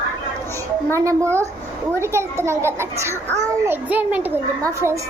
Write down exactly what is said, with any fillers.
మనము ఊరికి వెళ్తున్నాం కదా, నాకు చాలా ఎగ్జైట్మెంట్గా ఉంది. మా ఫ్రెండ్స్